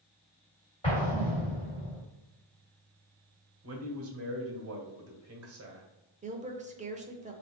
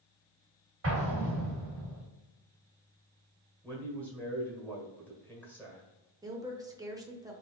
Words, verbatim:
Wendy was married and white with a pink sack. Ilberg scarcely felt